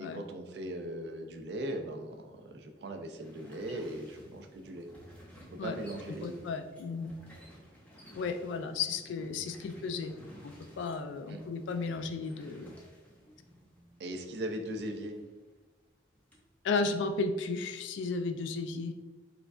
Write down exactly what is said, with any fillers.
Et Ouais. quand on fait, heu, du lait, ben, je prends la vaisselle de lait et je mange que du lait. Je peux pas Ouais, mélanger les ouais, deux. ouais, mmh. Ouais, voilà, c'est ce que c'est ce qu'il faisait. On peut pas, heu, on Mmh. pouvait pas mélanger les deux. Et est-ce qu'ils avaient deux éviers? Ah, je me rappelle plus s'ils avaient deux éviers.